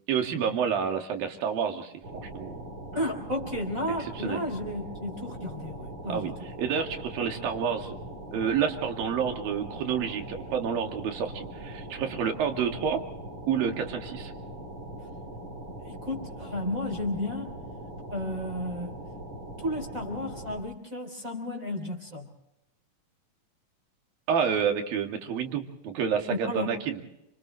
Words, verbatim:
Et aussi, bah, moi, la la saga Star Wars aussi, franchement, OK, là exceptionnel. là, j'ai j'ai tout regardé, ouais. Ouais, Ah j'ai oui. tout Et d'ailleurs, tu préfères les Star Wars, heu, là, je parle dans l'ordre, heu, chronologique, hein, pas dans l'ordre de sortie. Tu préfères le un, deux, trois ou le quatre, cinq, six? Écoute, heu, moi j'aime bien, heu, tous les Star Wars avec euh, Samuel L. Jackson. Ah, heu, avec, heu, Maître Windu, donc heu, la saga Voilà. d'Anakin.